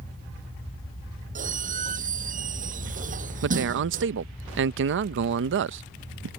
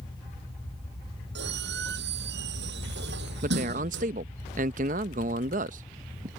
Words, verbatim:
But they are unstable and cannot go on thus.